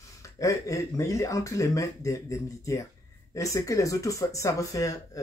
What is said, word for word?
Et, et, mais il est entre les mains des, des militaires. Et ce que les autres savent faire,